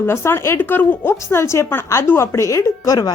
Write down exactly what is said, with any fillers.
લસણ એડ કરવું ઓપ્શનલ છે, પણ આદુ આપણે એડ કરવા